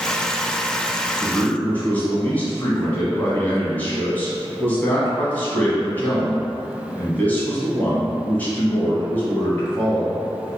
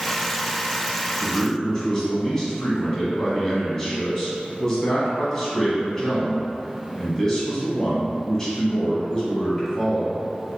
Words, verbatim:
The route which was the least frequented by the enemy's ships was that by the Strait of Magellan, and this was the one which De Noort was ordered to follow.